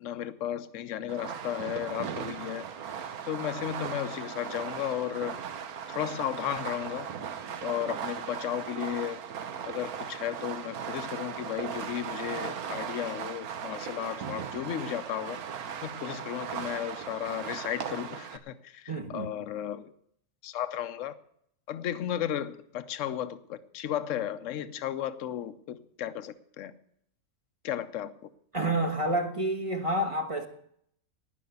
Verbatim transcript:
ना मेरे पास कहीं जाने का रास्ता है, रात हो गई है। तो ऐसे में तो मैं उसी के साथ जाऊँगा और थोड़ा सावधान रहूँगा और अपने बचाव के लिए अगर कुछ है तो मैं कोशिश करूँगा कि भाई जो भी मुझे आइडिया हो, मार्शल आर्ट्स वार्ट जो भी मुझे आता होगा, मैं कोशिश करूँगा कि मैं वो सारा रिसाइट करूँ हुँ, हुँ। और साथ रहूँगा और देखूँगा अगर अच्छा हुआ तो अच्छी बात है, नहीं अच्छा हुआ तो फिर क्या कर सकते हैं? क्या लगता है आपको? हाँ, हालाँकि हाँ, आप ऐस